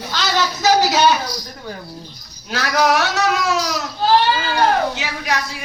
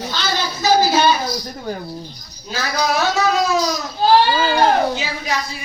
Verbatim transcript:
আর রাখতে মিঘা না গো নমো কে গুটি আসি